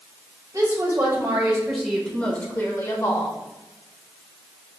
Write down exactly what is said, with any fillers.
This was what Marius perceived most clearly of all.